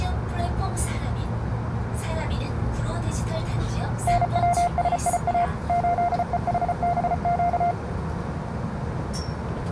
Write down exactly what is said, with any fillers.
플랫폼 사라빈. 사라빈은 구로 디지털 단지역 삼 번 출구에 있습니다.